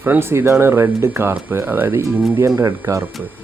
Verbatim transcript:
Friends, ഇതാണ് red carp, അതായത് Indian red carp.